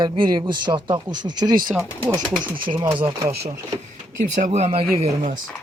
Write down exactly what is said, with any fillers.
Biri bu sıcakta kuş uçurursa boş kuş uçurmaz arkadaşlar. Kimse bu emeği vermez.